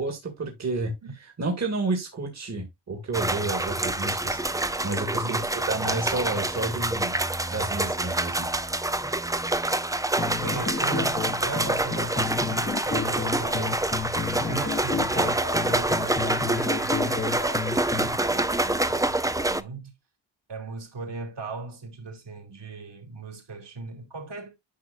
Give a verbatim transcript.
gosto, porque não que eu não escute ou que eu odeie outras músicas, mas eu costumo escutar mais só, só do, das músicas mesmo. É música oriental no sentido assim de música chinesa, qualquer